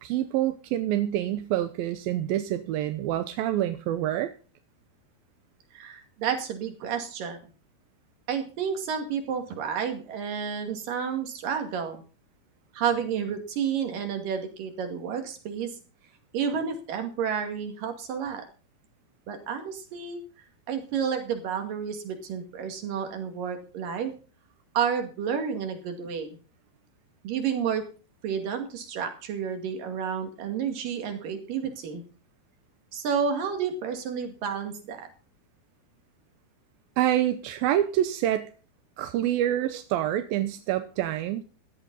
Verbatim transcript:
people can maintain focus and discipline while traveling for work? That's a big question. I think some people thrive and some struggle. Having a routine and a dedicated workspace, even if temporary, helps a lot. But honestly, I feel like the boundaries between personal and work life are blurring in a good way, giving more freedom to structure your day around energy and creativity. So, how do you personally balance that? I try to set clear start and stop time.